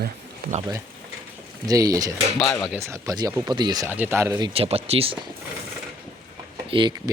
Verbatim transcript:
આપણે જઈએ છીએ બાર વાગે શાકભાજી આપણું પતી જશે. આજે તારીખ છે પચીસ એક બે